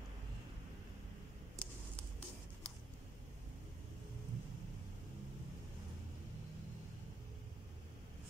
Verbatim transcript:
(no speech)